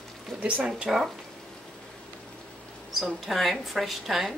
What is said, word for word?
Put this on top. Some thyme, fresh thyme.